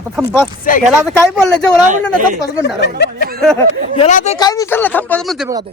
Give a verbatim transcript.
याला आता काय बोललं जेवढा म्हणलं ना थप्पाच म्हणणार याला आता काय विचारलं थप्पाच म्हणते बघा ते